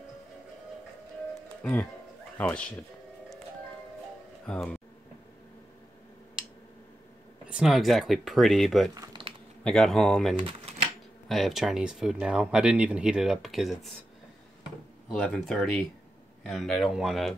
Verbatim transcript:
Yeah. Oh shit. Um, it's not exactly pretty, but I got home and I have Chinese food now. I didn't even heat it up because it's eleven thirty and I don't want to